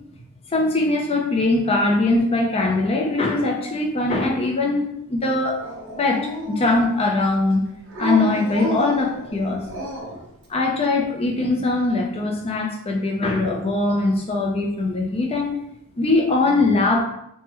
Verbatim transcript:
Some seniors were playing guardians by candlelight, which was actually fun, and even the pet jumped around, annoyed by all the chaos. I tried eating some leftover snacks, but they were uh, warm and soggy from the heat, and we all laughed